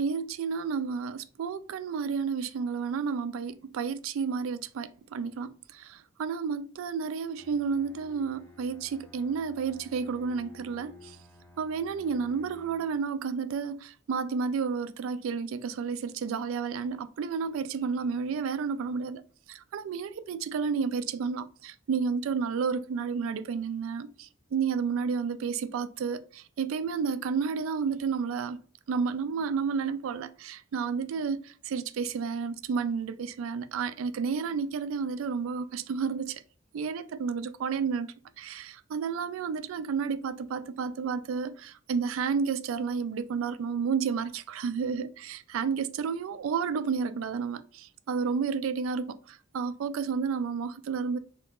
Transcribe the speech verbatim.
பயிற்சினா நம்ம ஸ்போக்கன் மாரியான விஷயங்கள வேணா நம்ம பய பயிற்சி மாரி வச்சு ப பண்ணிக்கலாம். ஆனா, மத்த நெறைய விஷயங்கள் வந்துட்டு பயிற்சிக்கு என்ன பயிற்சி கை குடுக்கும்னு எனக்கு தெரியல. அ வேணா நீங்க நண்பர்களோட வேணா உட்காந்துட்டு மாத்தி மாத்தி ஒரு ஒருத்தரா கேள்வி கேட்க சொல்லி சிரிச்சு ஜாலியா விளையாண்டு அப்படி வேணா பயிற்சி பண்ணலாமே ஒழிய வேற ஒண்ணும் பண்ண முடியாது. ஆனா, மேடை பேச்சுக்கெல்லாம் நீங்க பயிற்சி பண்ணலாம். நீங்க வந்துட்டு ஒரு நல்ல ஒரு கண்ணாடி முன்னாடி போய் நின்னு, நீங்க அது முன்னாடி வந்து பேசி பார்த்து, எப்பயுமே அந்த கண்ணாடி தான் வந்துட்டு நம்மள நம்ம நம்ம நம்ம நெனைப்போம்ல, நான் வந்துட்டு சிரிச்சு பேசுவேன், சும்மா நின்னுட்டு பேசுவேன். அ எனக்கு நேரா நிக்கிறதே வந்துட்டு ரொம்ப கஷ்டமா இருந்துச்சு. ஏன்னே தெரியல கொஞ்சம் கோணையா நின்னுட்டுருப்பேன். அதெல்லாமே வந்துட்டு நான் கண்ணாடி பார்த்து பார்த்து பார்த்து பார்த்து இந்த ஹேண்ட் கெஸ்டர்லாம் எப்படி கொண்டாடணும், மூஞ்சிய மறைக்கக்கூடாது. ஹேண்ட் கெஸ்டரையும் ஓவர் டூ பண்ணிறக்கூடாது நம்ம. அது ரொம்ப இரிட்டேட்டிங்கா இருக்கும். அ ஃபோக்கஸ் வந்து நம்ம முகத்துல இருந்து